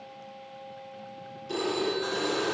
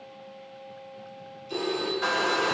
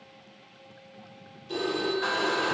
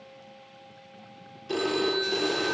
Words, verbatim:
(no speech)